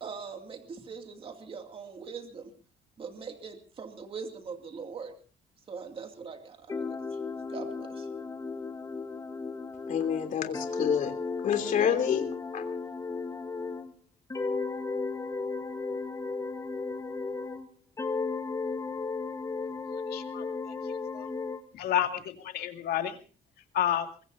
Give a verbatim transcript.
uh, make decisions off of your own wisdom, but make it from the wisdom of the Lord. So uh, that's what I got out of this. God bless. Amen. That was good. Miss Shirley? Allow me. Good morning, everybody. Um,